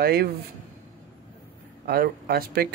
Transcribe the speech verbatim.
five aspect